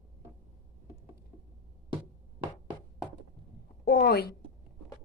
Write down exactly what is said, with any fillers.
Ой.